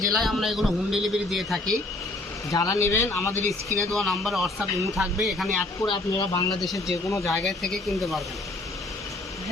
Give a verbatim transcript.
জেলায় আমরা এগুলো হোম ডেলিভারি দিয়ে থাকি। যারা নেবেন আমাদের স্ক্রিনে দেওয়া নাম্বার হোয়াটসঅ্যাপ ইমো থাকবে, এখানে অ্যাড করে আপনারা বাংলাদেশের যে কোনো জায়গায় থেকে কিনতে পারবেন।